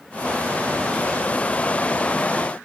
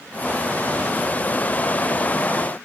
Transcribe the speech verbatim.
(no speech)